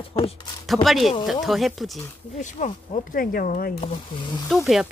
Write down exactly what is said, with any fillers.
더, 더 빨리 더, 더 해프지. 이거 씹어 없어 이제 이거 먹고. 또 배 아파.